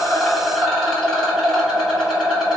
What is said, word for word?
(no speech)